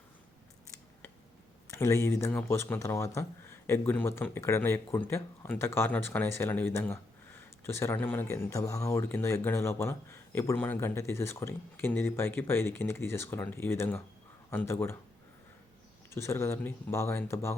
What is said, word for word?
ఇలా ఈ విధంగా పోసుకున్న తర్వాత ఎగ్గుని మొత్తం ఎక్కడైనా ఎక్కువ ఉంటే అంత కార్నర్స్ కనేసేయాలండి. ఈ విధంగా చూసారా అండి మనకి ఎంత బాగా ఉడికిందో ఎగ్ అనేది లోపల. ఇప్పుడు మనం గంట తీసేసుకొని కిందిది పైకి పైది కిందికి తీసేసుకోవాలండి. ఈ విధంగా అంతా కూడా చూసారు కదండి బాగా ఎంత బాగా